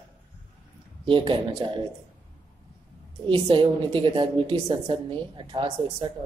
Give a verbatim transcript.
ये कहना चाह रहे थे। तो इस सहयोग नीति के तहत ब्रिटिश संसद ने अठारह सौ इकसठ